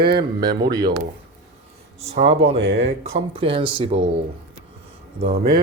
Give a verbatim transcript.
memorial, 사 번에 comprehensible, 그 다음에